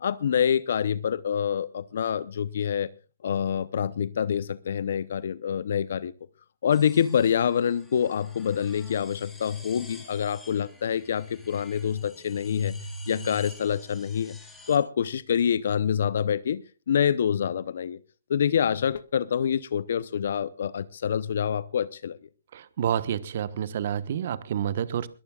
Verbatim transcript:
आप नए कार्य पर अ, अपना जो कि है अ, प्राथमिकता दे सकते हैं नए कार्य अ, नए कार्य को। और देखिए पर्यावरण को आपको बदलने की आवश्यकता होगी, अगर आपको लगता है कि आपके पुराने दोस्त अच्छे नहीं हैं या कार्यस्थल अच्छा नहीं है, तो आप कोशिश करिए एकांत में ज़्यादा बैठिए, नए दोस्त ज़्यादा बनाइए। तो देखिए आशा करता हूँ ये छोटे और सुझाव अ अ, सरल सुझाव आपको अच्छे लगे। बहुत ही अच्छी आपने सलाह दी, आपकी मदद और